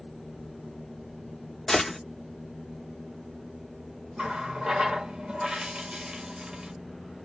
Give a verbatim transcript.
(no speech)